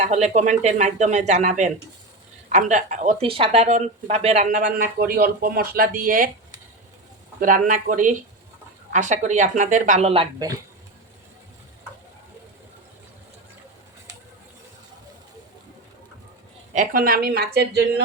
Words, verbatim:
তাহলে কমেন্টের মাধ্যমে জানাবেন। আমরা অতি সাধারণভাবে রান্নাবান্না করি, অল্প মশলা দিয়ে রান্না করি। আশা করি আপনাদের ভালো লাগবে। এখন আমি মাছের জন্য